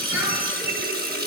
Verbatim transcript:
(no speech)